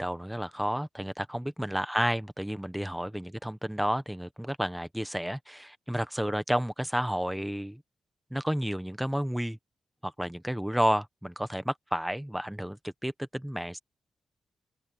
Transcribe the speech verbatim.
đầu nó rất là khó, tại người ta không biết mình là ai, mà tự nhiên mình đi hỏi về những cái thông tin đó thì người cũng rất là ngại chia sẻ. Nhưng mà thật sự là trong một cái xã hội nó có nhiều những cái mối nguy hoặc là những cái rủi ro mình có thể mắc phải và ảnh hưởng trực tiếp tới tính mạng s